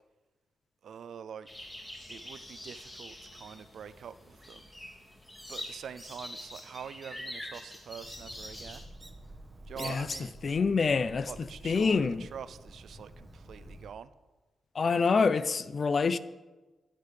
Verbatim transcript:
uh, like, it would be difficult to kind of break up with them. But at the same time, it's like, how are you ever going to trust a person ever again? Do you know yeah, that's I mean? the thing, man. That's like, the thing. The trust is just like completely gone. I know. It's relation.